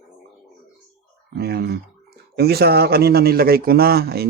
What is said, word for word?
Ayan. Yung isa kanina nilagay ko na ay